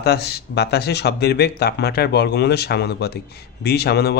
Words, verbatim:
বাতাস বাতাসে শব্দের বেগ তাপমাত্রার বর্গমূলের সমানুপাতিক। ভি সমানুপাতিক